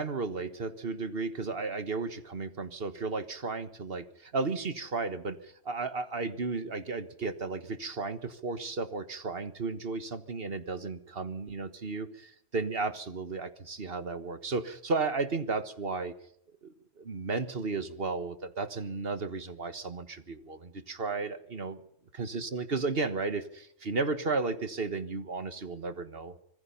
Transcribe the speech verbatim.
kind of relate to to a degree because I, I get where you're coming from. So if you're like trying to like, at least you tried it. But I I, I do I get, get that like if you're trying to force stuff or trying to enjoy something and it doesn't come you know to you, then absolutely I can see how that works. So so I, I think that's why mentally as well that that's another reason why someone should be willing to try it you know consistently because again right if if you never try like they say then you honestly will never know